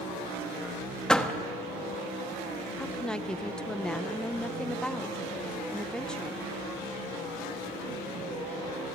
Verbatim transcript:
How can I give you to a man I know nothing about, an adventurer?